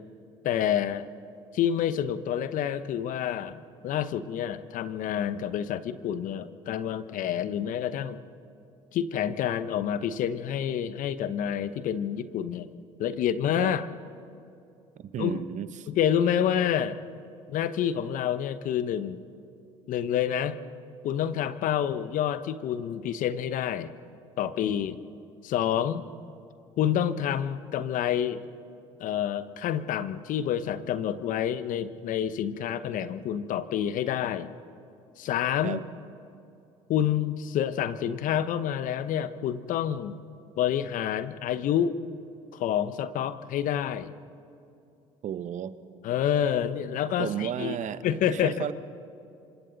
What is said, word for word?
แต่ที่ไม่สนุกตอนแรกๆก็คือว่าล่าสุดเนี่ยทำงานกับบริษัทญี่ปุ่นเนี่ยการวางแผนหรือแม้กระทั่งคิดแผนการออกมาพรีเซนต์ให้ให้กับนายที่เป็นญี่ปุ่นเนี่ยละเอียดมากอืรู้มคุณเจรู้ไหมว่าหน้าที่ของเราเนี่ยคือหนึ่งหนึ่งเลยนะคุณต้องทำเป้ายอดที่คุณพรีเซนต์ให้ได้ต่อปีสองคุณต้องทำกำไรเอ่อขั้นต่ำที่บริษัทกำหนดไว้ในในสินค้าแผนกของคุณต่อปีให้ได้สามครับคุณเสือสั่งสินค้าเข้ามาแล้วเนี่ยคุณต้องบริหารอายุของสต็อกให้ได้โหเออแล้วก็ผมสี่ ว่าแค่เขา